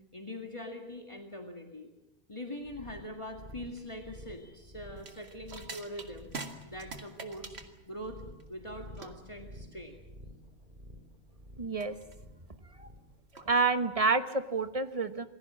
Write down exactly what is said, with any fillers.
individuality, and community. Living in Hyderabad feels like a sit, uh, settling into a rhythm that supports growth without constant strain. Yes. And that supportive rhythm